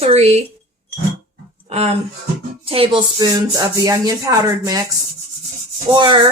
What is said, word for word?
three um, tablespoons of the onion powdered mix, or